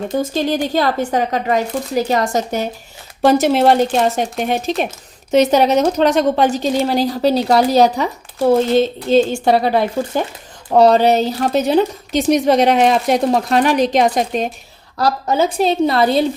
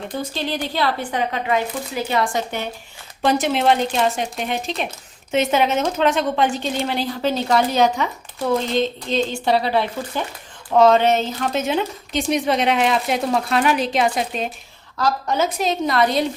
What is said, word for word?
तो उसके लिए देखिए आप इस तरह का ड्राई फ्रूट्स लेके आ सकते हैं, पंचमेवा लेके आ सकते हैं, ठीक है। तो इस तरह का देखो थोड़ा सा गोपाल जी के लिए मैंने यहाँ पे निकाल लिया था, तो ये ये इस तरह का ड्राई फ्रूट्स है। और यहाँ पे जो ना किशमिश वगैरह है, आप चाहे तो मखाना लेके आ सकते हैं। आप अलग से एक नारियल